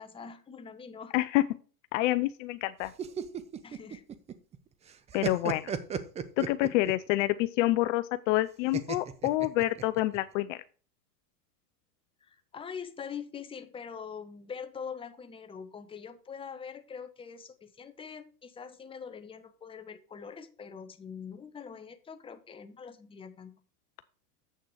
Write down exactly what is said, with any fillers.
Pasa, bueno, a mí no. Ay, a mí sí me encanta. Pero bueno, ¿tú qué prefieres? ¿Tener visión borrosa todo el tiempo o ver todo en blanco y negro? Ay, está difícil, pero ver todo blanco y negro, con que yo pueda ver, creo que es suficiente. Quizás sí me dolería no poder ver colores, pero si nunca lo he hecho, creo que no lo sentiría tanto.